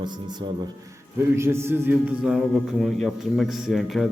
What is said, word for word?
sağlar. Ve ücretsiz yıldızlama bakımı yaptırmak isteyen